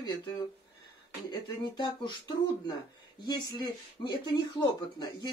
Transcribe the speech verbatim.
Это, это не так уж трудно, если это не хлопотно.